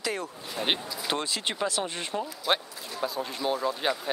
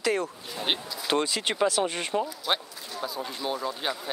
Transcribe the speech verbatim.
Théo. Salut. Toi aussi tu passes en jugement? Ouais, je passe en jugement aujourd'hui après